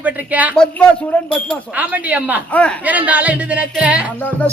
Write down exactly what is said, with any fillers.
பத்மாசுரன் பத்மாசுரன் ஆமாண்டி அம்மா இருந்தாலும் இந்த தினத்துல